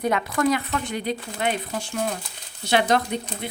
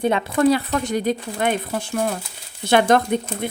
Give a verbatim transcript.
C'est la première fois que je les découvrais et franchement, j'adore découvrir